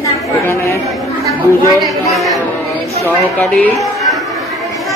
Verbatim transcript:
এখানে দুজন সহকারী